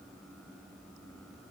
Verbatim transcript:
(no speech)